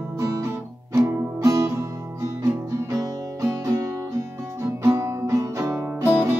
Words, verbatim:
(no speech)